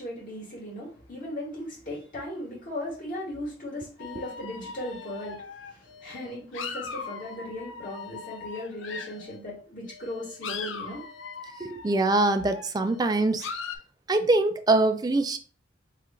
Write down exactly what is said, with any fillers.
easily, no? Even when things take time, because we are used to the speed of the digital world, and it makes us to forget the real progress and real relationship that which grows slowly, no? Yeah, that sometimes I think uh, we